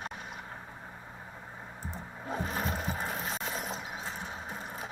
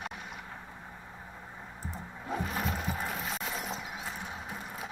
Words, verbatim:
(no speech)